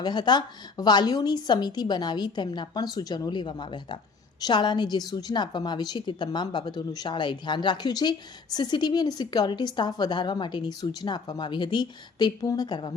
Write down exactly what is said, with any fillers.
આવ્યા હતા। વાલીઓની સમિતિ બનાવી તેમના પણ સૂચનો લેવામાં આવ્યા હતા। શાળાને જે સૂચના આપવામાં આવી છે તે તમામ બાબતોનું શાળાએ ધ્યાન રાખ્યું છે। સીસીટીવી અને સિક્યોરિટી સ્ટાફ વધારવા માટેની સૂચના આપવામાં આવી હતી તે પૂર્ણ કરવામાં